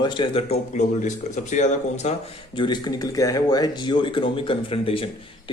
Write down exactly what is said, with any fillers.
First as the top global risk. सबसे ज्यादा कौन सा जो रिस्क निकल के आया है वो है जियो इकोनॉमिक कन्फ्रंटेशन।